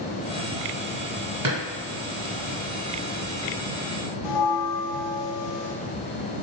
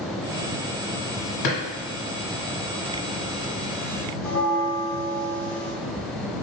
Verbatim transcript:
(no speech)